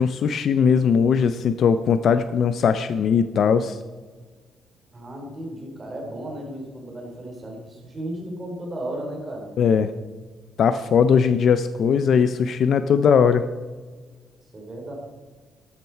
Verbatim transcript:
Um sushi mesmo hoje, assim, tô com vontade de comer um sashimi e tal. Ah, entendi, cara. É bom, né? De vez em quando pra dar diferenciada. Que sushi a gente não come toda hora, né, cara? É, tá foda hoje em dia as coisas e sushi não é toda hora. Isso é verdade.